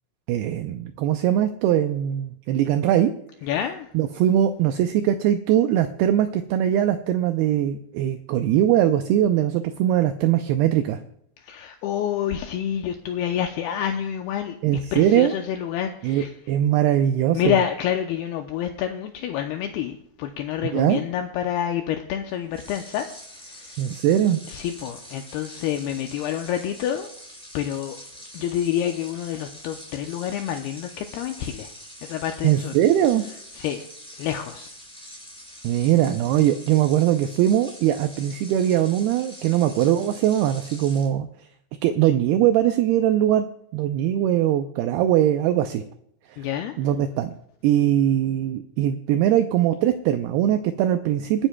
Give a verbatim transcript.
en- ¿cómo se llama esto? En, en Licanray. ¿Ya? Nos fuimos, no sé si cachai tú, las termas que están allá, las termas de eh, Corihue, algo así, donde nosotros fuimos a las termas geométricas. Uy, sí, yo estuve ahí hace años igual. ¿En Es precioso serio? ese lugar. Eh, es maravilloso. Mira, claro que yo no pude estar mucho, igual me metí, porque no ¿Ya? recomiendan para hipertensos o hipertensas. ¿En serio? Sí, pues, entonces me metí igual un ratito, pero yo te diría que uno de los top tres lugares más lindos que he estado en Chile, esa parte del ¿En sur. serio? Sí, lejos. Mira, no, yo, yo me acuerdo que fuimos y al principio había una que no me acuerdo cómo se llamaban, así como, es que Doñihue parece que era el lugar, Doñihue o Carahue, algo así, ¿Ya? donde están. Y, y primero hay como tres termas, una que están al principio,